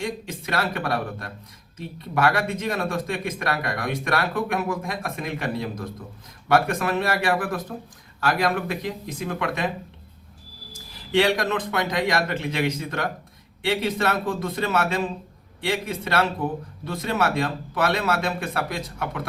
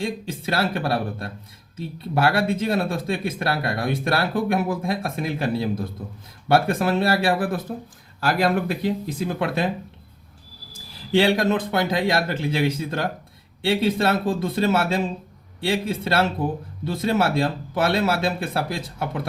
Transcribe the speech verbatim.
एक स्थिरांक के बराबर होता है। भागा दीजिएगा ना दोस्तों, एक स्थिरांक आएगा और स्थिरांक को हम बोलते हैं असनील का नियम। दोस्तों बात को समझ में आ गया होगा। दोस्तों आगे हम लोग देखिए इसी में पढ़ते हैं। ये एल का नोट्स पॉइंट है, याद रख लीजिएगा। इसी तरह एक स्थिरांक को दूसरे माध्यम एक स्थिरांक को दूसरे माध्यम पहले माध्यम के सापेक्ष अपवर्तन